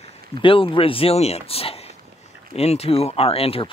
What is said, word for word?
build resilience into our enterprise.